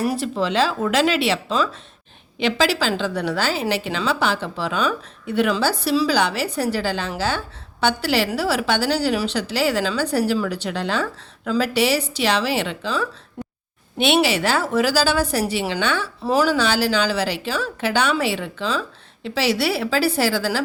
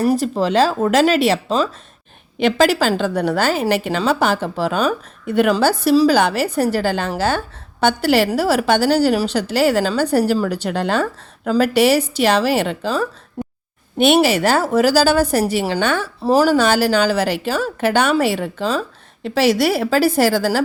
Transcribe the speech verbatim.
பஞ்சு போல் உடனடி அப்பம் எப்படி பண்ணுறதுன்னு தான் இன்றைக்கி நம்ம பார்க்க போகிறோம். இது ரொம்ப சிம்பிளாகவே செஞ்சிடலாங்க. பத்துலேருந்து ஒரு பதினஞ்சு நிமிஷத்துலேயே இதை நம்ம செஞ்சு முடிச்சிடலாம். ரொம்ப டேஸ்டியாகவும் இருக்கும். நீங்கள் இதை ஒரு தடவை செஞ்சிங்கன்னா மூணு நாலு நாள் வரைக்கும் கெடாமல் இருக்கும். இப்போ இது எப்படி செய்கிறதுன்னு